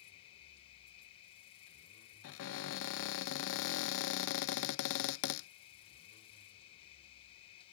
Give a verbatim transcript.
(no speech)